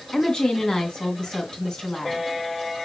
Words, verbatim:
Emma Jane and I sold the soap to Mister Ladd.